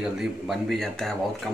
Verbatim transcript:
जल्दी बन भी जाता है, बहुत कम